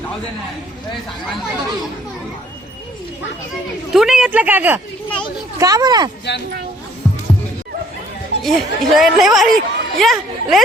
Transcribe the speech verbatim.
तू नाही घेतलं का ग? का बरं? लय भारी या